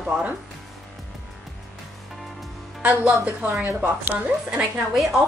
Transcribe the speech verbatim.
bottom. I love the coloring of the box on this, and I cannot wait. All